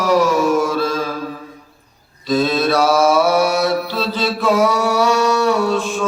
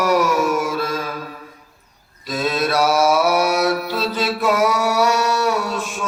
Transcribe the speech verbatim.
और तेरा तुझको